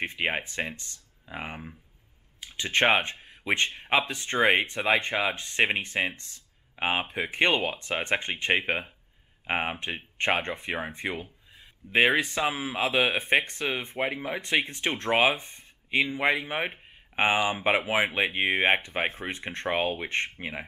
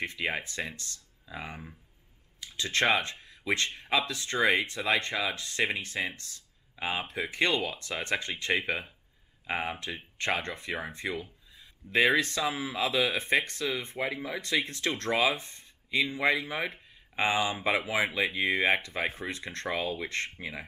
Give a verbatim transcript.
fifty-eight cents um, to charge, which up the street, so they charge seventy cents uh, per kilowatt, so it's actually cheaper um, to charge off your own fuel. There is some other effects of waiting mode, so you can still drive in waiting mode, um, but it won't let you activate cruise control, which, you know,